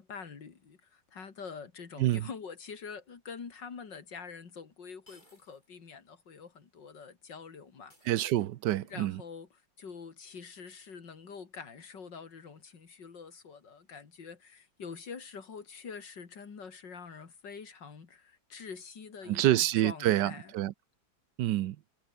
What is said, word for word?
伴侣，他的这种因为嗯。我其实跟他们的家人总归会不可避免地会有很多的交流嘛。接触，对，嗯。然后就其实是能够感受到这种情绪勒索的感觉，有些时候确实真的是让人非常窒息的很一种窒息，对啊，状态。对啊，嗯。